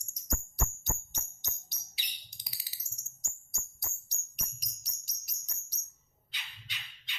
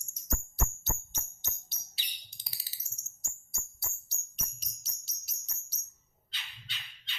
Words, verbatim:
(no speech)